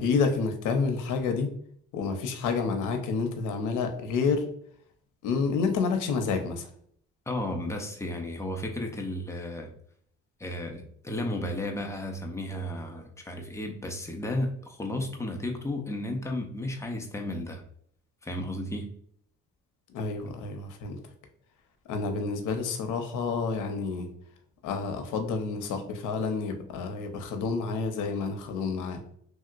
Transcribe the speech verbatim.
ايدك انك تعمل الحاجة دي، ومفيش حاجة منعاك ان انت تعملها غير م، ان انت مالكش مزاج مثلا. اه بس يعني هو فكرة ال آه، اللامبالاة بقى سميها مش عارف ايه، بس ده خلاصته نتيجته ان انت مش عايز تعمل ده. فاهم قصدي؟ ايوه ايوه فهمتك. انا بالنسبة لي الصراحة يعني آه، افضل ان صاحبي فعلا يبقى يبقى خدوم معايا زي ما انا خدوم معاه.